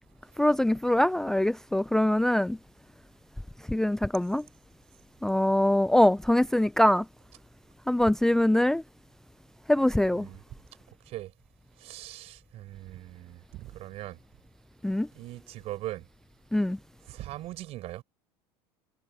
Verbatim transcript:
프로 중에 프로야? 알겠어. 그러면은 지금 잠깐만. 어, 어, 정했으니까 한번 질문을 해보세요. 오케이. 음, 그러면 음? 이 직업은 음. 사무직인가요?